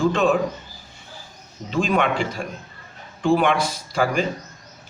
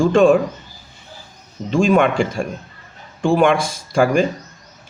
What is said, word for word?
দুটোর দুই মার্কের থাকে, টু মার্কস থাকবে